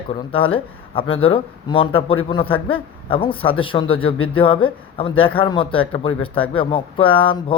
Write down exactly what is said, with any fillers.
করুন, তাহলে আপনাদেরও মনটা পরিপূর্ণ থাকবে এবং ছাদের সৌন্দর্য বৃদ্ধি হবে এবং দেখার মতো একটা পরিবেশ থাকবে এবং প্রাণ